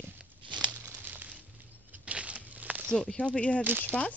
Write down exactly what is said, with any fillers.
So, ich hoffe, ihr hattet Spaß.